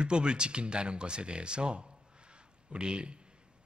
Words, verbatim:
율법을 지킨다는 것에 대해서 우리